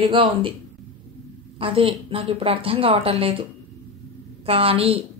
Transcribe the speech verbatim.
ఉంది. అదే నాకు ఇప్పుడు అర్థం కావటం లేదు. కానీ